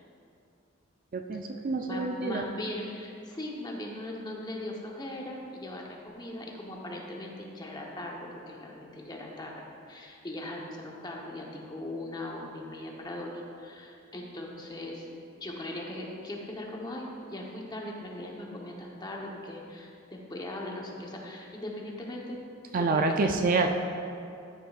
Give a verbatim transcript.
Yo pienso que no se me Más, más olvida. bien, sí, más bien no, le- no le dio flojera y llevarle comida y como aparentemente ya era tarde, porque realmente ya era tarde, ellas almorzaron tarde, ya tipo una, una y media para dos, entonces yo creería que, que empezar como, ay, ya es muy tarde, para que ellas no comen tan tarde, porque después hablan, no sé qué, o sea, independientemente, A yo la creo hora que que sea.